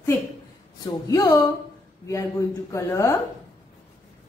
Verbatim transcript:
thick. So here we are going to color